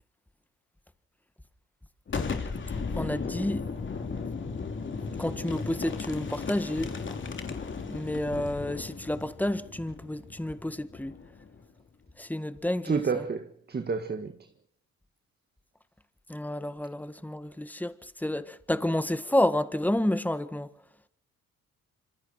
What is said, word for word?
On a dit, quand tu me possèdes, tu veux me partager, mais euh, si tu la partages, tu ne, me pos- tu ne me possèdes plus. C'est une Tout dinguerie à ça. fait, tout à fait, mec. Alors, alors laisse-moi réfléchir, parce que c'est là- t'as commencé fort, hein, t'es vraiment méchant avec moi.